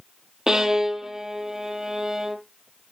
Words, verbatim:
(no speech)